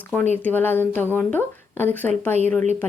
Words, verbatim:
ಇಟ್ಕೊಂಡಿರ್ತೀವಲ್ಲ ಅದನ್ನು ತೊಗೊಂಡು ಅದಕ್ಕೆ ಸ್ವಲ್ಪ ಈರುಳ್ಳಿ